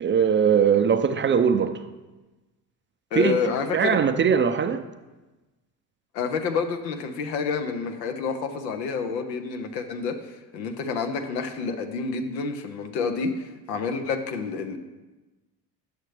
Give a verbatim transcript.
آه، لو فاكر حاجه قول برضو. في آه، انا في حاجه عن فاكر الماتيريال او حاجه؟ انا فاكر برضو ان كان في حاجه من من الحاجات اللي هو حافظ عليها وهو بيبني المكان ده، ان انت كان عندك نخل قديم جدا في المنطقه دي، عامل لك